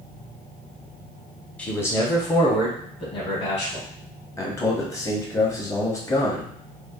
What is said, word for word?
She was never forward, but never bashful. I'm told that the sage grouse is almost gone.